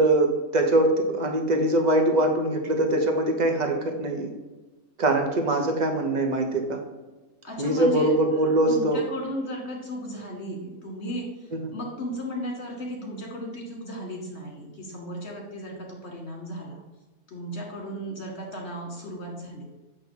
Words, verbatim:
अ, त्याच्यावरती आणि त्यांनी जर वाईट वाटून घेतलं, तर त्याच्यामध्ये काही हरकत नाहीये. कारण की माझं काय म्हणणं आहे माहिती आहे का? अच्छा, मी जर म्हणजे बरोबर बोललो असतो तुमच्याकडून जर का चूक झाली, तुम्ही हं, हं. मग तुमचं म्हणण्याचा अर्थ आहे, की तुमच्याकडून ती चूक झालीच नाही, की समोरच्या व्यक्ती जर का तो परिणाम झाला, तुमच्याकडून जर का तणाव सुरुवात झाली.